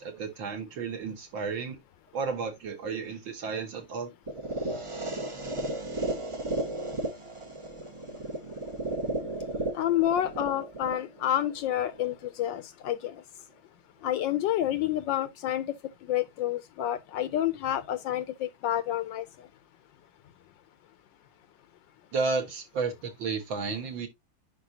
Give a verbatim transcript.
at the time truly inspiring. What about you? Are you into science at all? I'm more of an armchair enthusiast, I guess. I enjoy reading about scientific breakthroughs, but I don't have a scientific background myself. That's perfectly fine. We